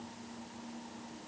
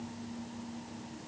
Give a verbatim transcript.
(no speech)